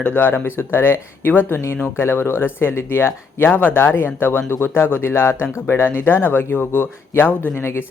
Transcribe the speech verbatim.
ಮಾಡಲು ಆರಂಭಿಸುತ್ತಾರೆ. ಇವತ್ತು ನೀನು ಕೆಲವರು ರಸ್ತೆಯಲ್ಲಿದ್ದೀಯಾ, ಯಾವ ದಾರಿ ಅಂತ ಒಂದು ಗೊತ್ತಾಗೋದಿಲ್ಲ. ಆತಂಕ ಬೇಡ, ನಿಧಾನವಾಗಿ ಹೋಗು. ಯಾವುದು ನಿನಗೆ